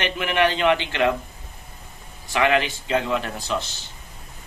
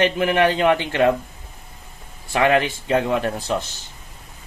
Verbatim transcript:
Side muna natin yung ating crab. Saka natin gagawa tayo ng sauce.